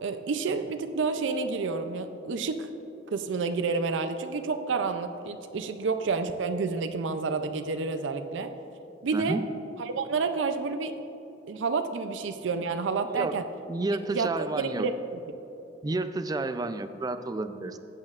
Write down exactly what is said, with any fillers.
E, işe bir tık daha şeyine giriyorum ya. Işık kısmına girerim herhalde. Çünkü çok karanlık. Hiç ışık yok yani ben gözümdeki manzarada geceleri özellikle. Bir de Aha. hayvanlara karşı böyle bir halat gibi bir şey istiyorum yani halat derken Yok. Yırtıcı hayvan yattıkları yok. yere Yırtıcı hayvan yok. Rahat olabilirsin.